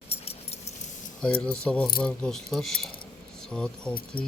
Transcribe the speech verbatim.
Hayırlı sabahlar dostlar. Saat altıyı